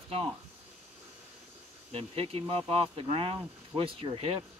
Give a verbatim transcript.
stomp. Then pick him up off the ground, twist your hip,